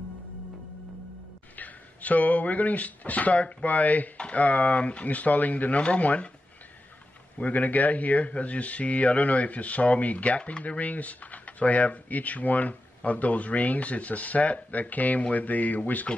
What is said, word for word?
So we're going to start by um, installing the number one. We're going to get here, as you see. I don't know if you saw me gapping the rings. So I have each one of those rings. It's a set that came with the Wisco